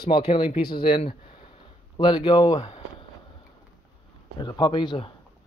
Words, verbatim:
small kindling pieces in, let it go. There's the puppies.